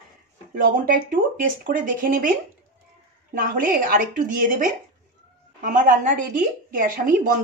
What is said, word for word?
লবণটা একটু টেস্ট করে দেখে নেবেন, না হলে আরেকটু দিয়ে দেবেন। আমার রান্না রেডি, গ্যাস আমি বন্ধ